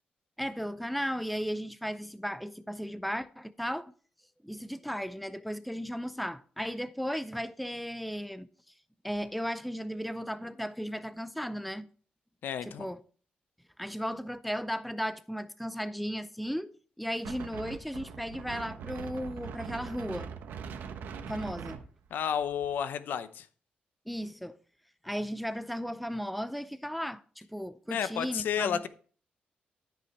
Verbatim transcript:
É, pelo canal. E aí a gente faz esse, bar, esse passeio de barco e tal. Isso de tarde, né? Depois que a gente almoçar. Aí depois vai ter. É, eu acho que a gente já deveria voltar pro hotel, porque a gente vai estar cansado, né? É, então. Tipo, a gente volta pro hotel, dá pra dar, tipo, uma descansadinha assim. E aí de noite a gente pega e vai lá pro, pra aquela rua famosa. Ah, o, a headlight. Isso. Aí a gente vai pra essa rua famosa e fica lá, tipo, É, pode curtindo e ser. Lá tal. tem,